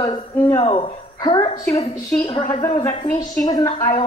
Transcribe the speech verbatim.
goes, no. Her, she was, she, her husband was next to me. She was in the aisle